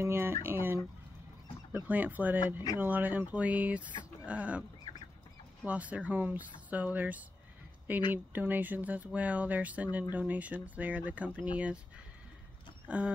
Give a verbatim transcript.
and the plant flooded, and a lot of employees uh, lost their homes, so there's they need donations as well. They're sending donations there, the company is. Um,